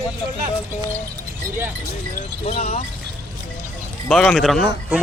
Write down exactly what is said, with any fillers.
बघा मित्रांनो.